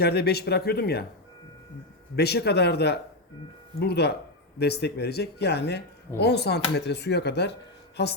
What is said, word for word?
İçeride beş bırakıyordum ya. beşe kadar da burada destek verecek. Yani on santimetre suya kadar hasta